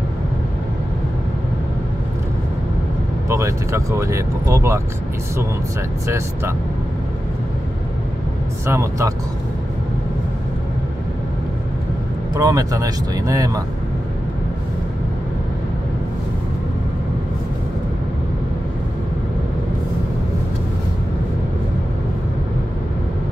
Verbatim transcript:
Pogledajte kako ovo lijepo, oblak i sunce, cesta, samo tako. Prometa nešto i nema.